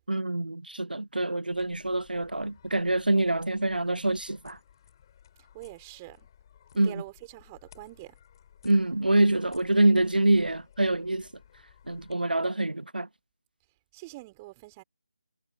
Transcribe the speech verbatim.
嗯，是的，对，我觉得你说的很有道理，我感觉和你聊天非常的受启发。我也是，给了嗯我非常好的观点。嗯，我也觉得，我觉得你的经历也很有意思。嗯，我们聊得很愉快。谢谢你给我分享。